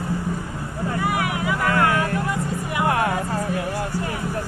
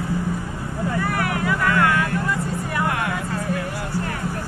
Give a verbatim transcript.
嗨，老板好，多多支持哦，多多支持，谢谢。